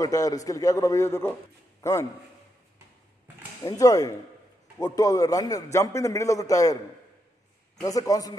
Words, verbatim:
बेटा यार, इसके लिए क्या करो अभी, देखो, come on, enjoy. Or to run, jump in the middle of the tire. That's a constant.